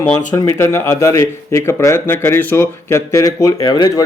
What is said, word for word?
monsoon મીટરના આધારે એક પ્રયત્ન કરીશું કે અત્યારે કુલ એવરેજ